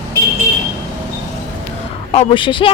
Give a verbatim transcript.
অবশেষে